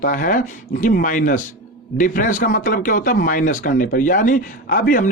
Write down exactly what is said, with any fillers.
है कि minus, difference का मतलब क्या होता है, माइनस करने पर। यानी अभी हमने